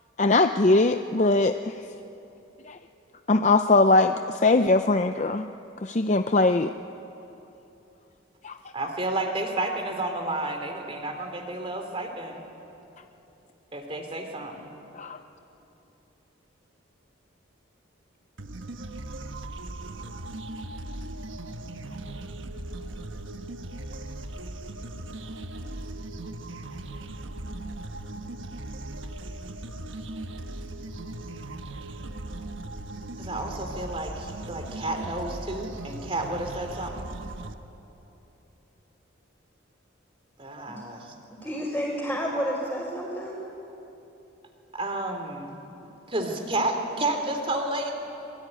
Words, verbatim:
And I get it, but I'm also like, save your friend, girl, because she getting played. I feel like their stipend is on the line. They, they're not going to get their little stipend if they say something. Because I also feel like, like Kat knows too, and Kat would have said something. Do you think Kat would have said something? Um, because Kat, Kat just told like